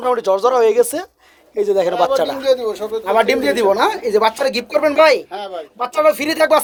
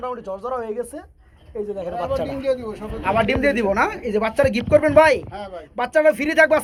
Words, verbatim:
মোটামুটি জর্জরা হয়ে গেছে। এই যে দেখেন বাচ্চাটা, আবার ডিম দিয়ে দিব না? এই যে বাচ্চারা গিফট করবেন ভাই, বাচ্চাটা ফ্রি থাকবে।